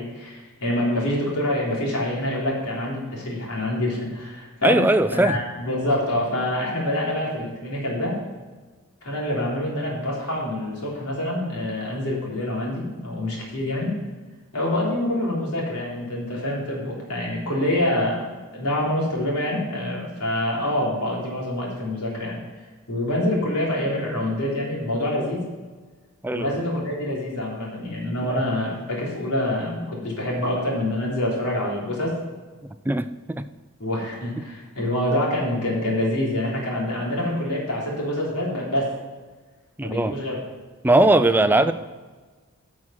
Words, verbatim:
يعني ما ما فيش دكتور هي- ما فيش عيان هيقول لك انا عندي التسريح، انا عندي ال- فاهم. ايوه ايوه فاهم. آه، بالظبط. اه فاحنا بدأنا بقى في الكلينيكال ده. فانا اللي بعمله ان انا بصحى من الصبح مثلا، آه، انزل الكليه لو عندي، هو مش كتير يعني، او بقضي يوم كله في المذاكره. يعني انت انت فاهم، انت ب- يعني الكليه نوعا ما مستوجبه يعني، آه، فا اه بقضي معظم وقتي في المذاكره يعني. وبنزل الكليه في ايام الراوندات، يعني الموضوع لذيذ. حلو. وحاسس ان الكليه دي لذيذه عامه يعني. انا وانا فاكر في اولى ما كنتش بحب اكتر من ان انا انزل اتفرج على الاسس. والموضوع كان كان كان لذيذ يعني. احنا كان عندنا عندنا في الكليه بتاع ست اسس بس بس ما اه، بيبقوش غير. ما هو بيبقى العدد